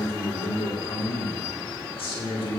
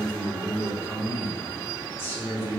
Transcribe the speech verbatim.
serving